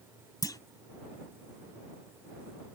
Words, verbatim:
(no speech)